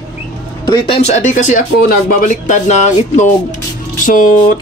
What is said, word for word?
Three times a day kasi ako nagbabaliktad ng itlog. So